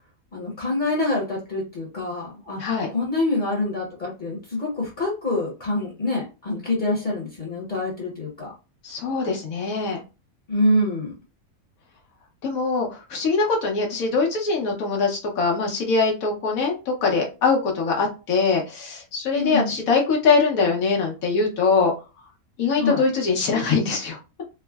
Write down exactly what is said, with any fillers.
あの、考えながら歌ってるっていうか、あ、はい。こんな意味があるんだとかって、すごく深くかんね、あの、聞いてらっしゃるんですよね、歌われてるというか。そうですね。うん。でも、不思議なことに、私ドイツ人の友達とか、まあ、知り合いとこうね、どっかで会うことがあって、それでうん。「私第九歌えるんだよね」なんて言うと、意外とドはい。イツ人知らないんですよ。